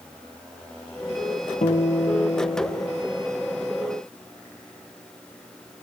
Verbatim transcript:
(no speech)